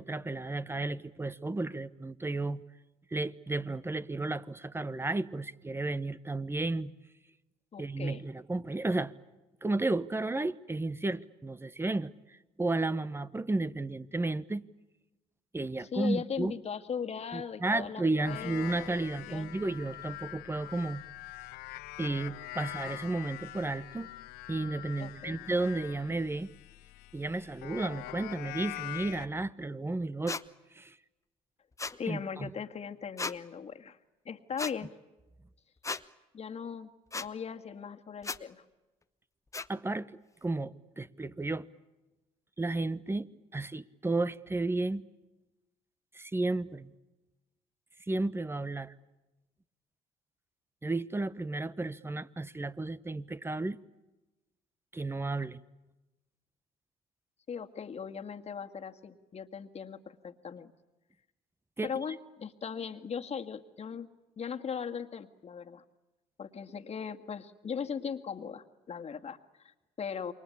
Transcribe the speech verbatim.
otra pelada de acá del equipo de softball, que de pronto yo le, de pronto le tiro la cosa a Carolai por si quiere venir también eh, y me Ok. quiere acompañar. O sea, como te digo, Carolai es incierto, no sé si venga. O a la mamá, porque independientemente, ella Sí, ella te conmigo, invitó a su grado y toda exacto, la y han sido una calidad cuestión. conmigo, y yo tampoco puedo como eh, pasar ese momento por alto, y Ok. independientemente de donde ella me ve, ella me saluda, me cuenta, me dice, mira, lastra, lo uno y lo otro. Sí, amor, yo te Entonces, estoy entendiendo. Bueno, está bien. Ya no, no voy a decir más sobre el tema. aparte, como te explico yo, la gente, así todo esté bien, siempre, siempre va a hablar. He visto a la primera persona, así la cosa está impecable, que no hable. Sí, ok, obviamente va a ser así. Yo te entiendo perfectamente. ¿Qué Pero bueno, está bien. Yo sé, yo, yo ya no quiero hablar del tema, la verdad. Porque sé que, pues, yo me siento incómoda, la verdad. Pero